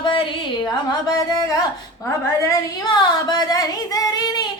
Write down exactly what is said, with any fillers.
బరి అమ బదగా మా బదని మా బదని దరిని